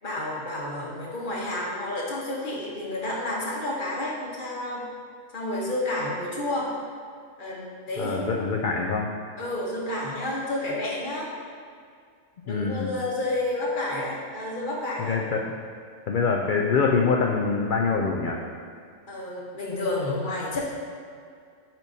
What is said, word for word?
Bảo bảo mấy cô ngoài hàng hoặc là trong siêu thị thì người ta cũng làm sẵn cho cái ấy, không sao đâu. Xong rồi dưa cải muối chua. Ờ, Ờ, đấy. dưa, dưa cải đúng không? Ừ, dưa cải nhá, dưa cải bẹ nhá. Ừ. Đừng mua dưa, dưa bắp cải ấy, à, dưa bắp cải Ok, ấy. thế, thế bây giờ cái dưa thì mua tầm bao nhiêu là đủ nhỉ? Ờ, bình thường ở ngoài chất